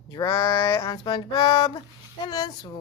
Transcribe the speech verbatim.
dry on SpongeBob, and then swirl.